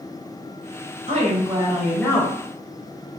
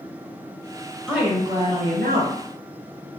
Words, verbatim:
I am glad I am out.